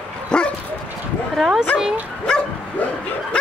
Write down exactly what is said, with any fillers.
Rosie.